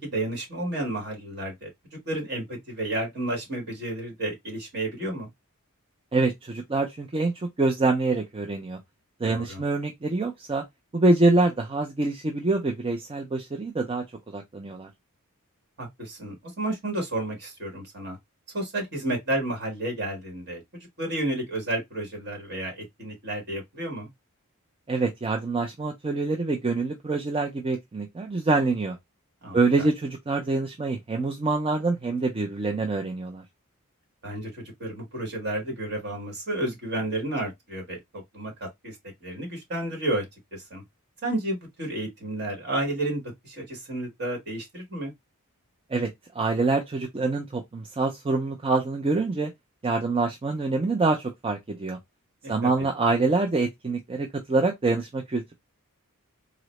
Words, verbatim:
Peki dayanışma olmayan mahallelerde çocukların empati ve yardımlaşma becerileri de gelişmeyebiliyor mu? Evet, çocuklar çünkü en çok gözlemleyerek öğreniyor. Dayanışma Doğru. örnekleri yoksa bu beceriler daha az gelişebiliyor ve bireysel başarıyı da daha çok odaklanıyorlar. Haklısın. O zaman şunu da sormak istiyorum sana. Sosyal hizmetler mahalleye geldiğinde çocuklara yönelik özel projeler veya etkinlikler de yapılıyor mu? Evet, yardımlaşma atölyeleri ve gönüllü projeler gibi etkinlikler düzenleniyor. Aa, güzel. Böylece çocuklar dayanışmayı hem uzmanlardan hem de birbirlerinden öğreniyorlar. Bence çocukların bu projelerde görev alması özgüvenlerini artırıyor ve topluma katkı isteklerini güçlendiriyor açıkçası. Sence bu tür eğitimler ailelerin bakış açısını da değiştirir mi? Evet, aileler çocuklarının toplumsal sorumluluk aldığını görünce yardımlaşmanın önemini daha çok fark ediyor. E tabii. Zamanla aileler de etkinliklere katılarak dayanışma kültürü